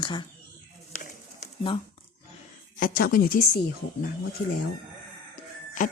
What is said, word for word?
ค่ะเนาะแอดชอบกันอยู่ที่สี่หกนะงวดที่แล้ว